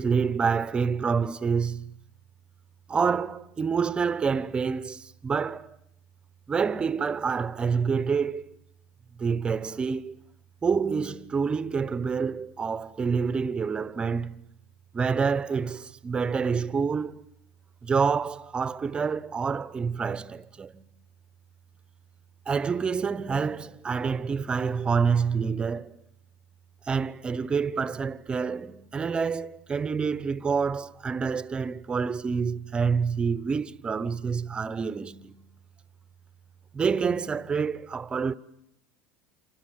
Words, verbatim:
misled by fake promises or emotional campaigns, but when people are educated, they can see who is truly capable of delivering development, whether it's better school, jobs, hospital, or infrastructure. Education helps identify honest leader. An educated person can analyze candidate records, understand policies, and see which promises are realistic. They can separate a political